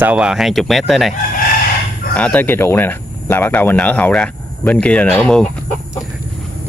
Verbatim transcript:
sau vào hai mươi mét tới này, đó, tới cây trụ này nè là bắt đầu mình nở hậu ra, bên kia là nửa mương.